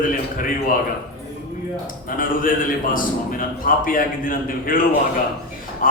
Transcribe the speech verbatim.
ಕರೆಯುವಾಗ, ನನ್ನ ಹೃದಯದಲ್ಲಿ ಬಾ ಸ್ವಾಮಿ, ನಾನು ಪಾಪಿಯಾಗಿದ್ದೀನಿ ಅಂತ ಹೇಳುವಾಗ